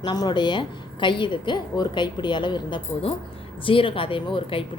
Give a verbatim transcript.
நம்மளுடைய கை இதுக்கு ஒரு கைப்பிடி அளவு இருந்தால் போதும். ஜீரகம் அதே மாதிரி ஒரு கைப்பிடி